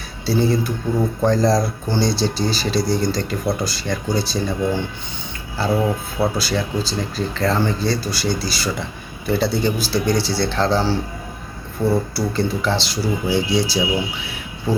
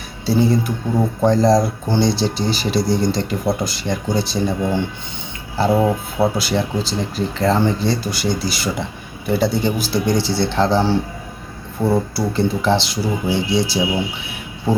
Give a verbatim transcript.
তিনি কিন্তু পুরো কয়লার খনি যেটি সেটি দিয়ে কিন্তু একটি ফটো শেয়ার করেছেন এবং আরও ফটো শেয়ার করেছেন একটি গ্রামে গিয়ে, তো সেই দৃশ্যটা। তো এটা থেকে বুঝতে পেরেছি যে খাদাম পুরো টু কিন্তু কাজ শুরু হয়ে গিয়েছে এবং